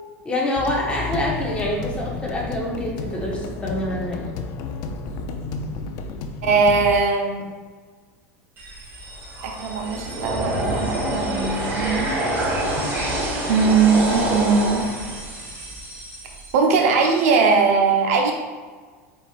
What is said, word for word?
يعني هو احلى اكل يعني، بس اكتر اكله ممكن انت تقدريش تستغني عنها يعني. آه، أكلة ما مش مستوعبة مثلا. ممكن أي أي